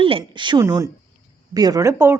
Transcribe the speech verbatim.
বললেন, শুনুন। Bureau report.